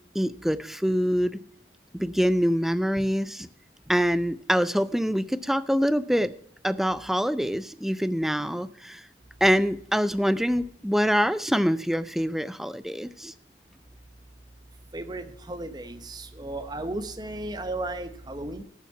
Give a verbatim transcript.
eat good food, begin new memories. And I was hoping we could talk a little bit about holidays even now. And I was wondering, what are some of your favorite holidays? Favorite holidays? So I will say I like Halloween.